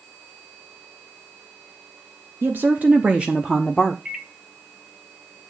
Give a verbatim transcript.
He observed an abrasion upon the bark.